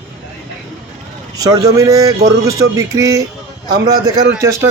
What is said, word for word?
সরজমিনে গরুর গোশত বিক্রি আমরা দেখানোর চেষ্টা